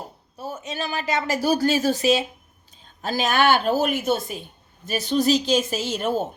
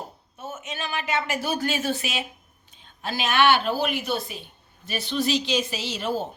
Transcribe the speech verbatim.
તો એના માટે આપણે દૂધ લીધું છે અને આ રવો લીધો છે, જે સૂજી કહે છે એ રવો.